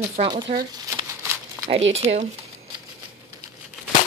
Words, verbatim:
the front with her. I do too.